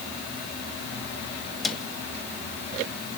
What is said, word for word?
(no speech)